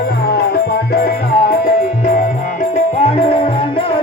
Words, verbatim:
(no speech)